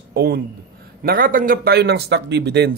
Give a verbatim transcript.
owned. Nakatanggap tayo ng stock dividends